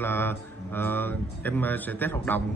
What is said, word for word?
là uh, em sẽ test hợp đồng